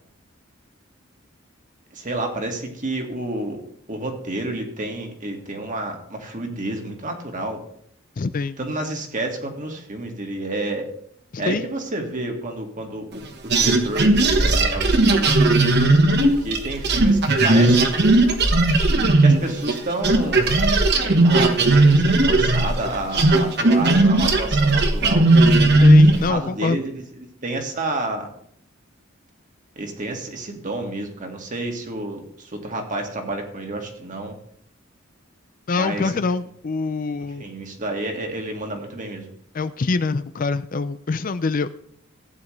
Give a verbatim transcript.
Sei lá, parece que o, o roteiro ele tem, ele tem uma, uma fluidez muito natural, Sim. tanto nas sketches quanto nos filmes dele. É, é aí que Sim. você vê quando, quando o, o diretor. Que tem filmes que parecem que as pessoas estão forçadas a atuar, a uma atuação natural. Não, eu concordo. Eles, eles têm essa. Eles têm esse, esse dom mesmo, cara. Não sei se o, se outro rapaz trabalha com ele, eu acho que não. Não, mas, pior que não. O... Enfim, isso daí ele manda muito bem mesmo. É o Ki, né? O cara. É o... Eu acho o nome dele.